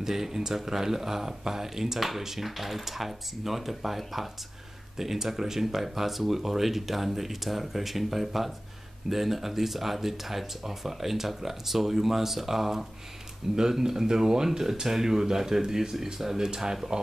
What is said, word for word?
the integral uh, by integration by types, not by parts. The integration by parts, we already done the integration by parts. Then uh, these are the types of uh, integral. So you must uh, they won't tell you that uh, this is uh, the type of